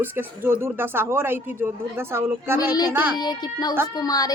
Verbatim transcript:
उसके जो दुर्दशा हो रही थी, जो दुर्दशा वो लोग कर रहे थे ना, कितना उसको मारे।